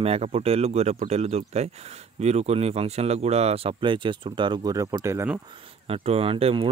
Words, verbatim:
మేక పొట్టేళ్ళు గొర్రె పొట్టేళ్ళు దొరుకుతాయి. వీరు కొన్ని ఫంక్షన్లకు కూడా సప్లై చేస్తుంటారు గొర్రె పొట్టేళ్లను. అంటే మూడు